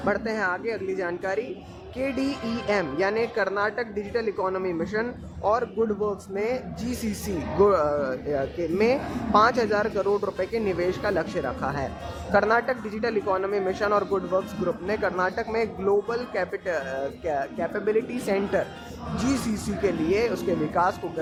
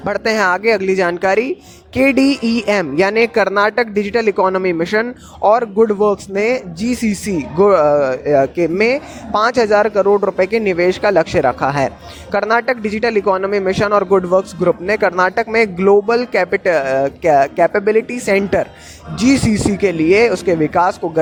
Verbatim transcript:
बढ़ते हैं आगे अगली जानकारी। के डी ई एम यानी कर्नाटक डिजिटल इकोनॉमी मिशन और गुड वर्क्स ने जी सी सी के में पाँच हज़ार करोड़ रुपए के निवेश का लक्ष्य रखा है। कर्नाटक डिजिटल इकोनॉमी मिशन और गुड वर्क्स ग्रुप ने कर्नाटक में ग्लोबल कैपिटल कैपेबिलिटी सेंटर जी सी सी के लिए उसके विकास को